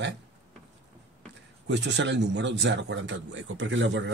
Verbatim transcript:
questo sarà il numero zero quarantadue, ecco perché lavorerà